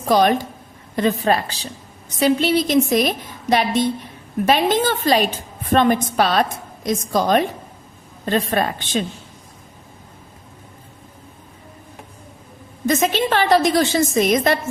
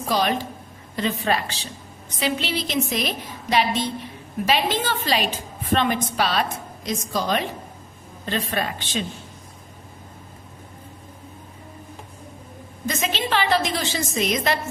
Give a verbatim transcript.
called refraction. Simply we can say that the bending of light from its path is called refraction. The second part of the question says that